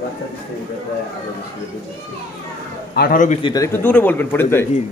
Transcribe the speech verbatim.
আঠারো বিশ লিটার। একটু জোরে বলবেন ফরিদ ভাই।